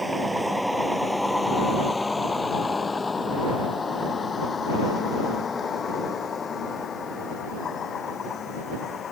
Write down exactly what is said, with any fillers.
(no speech)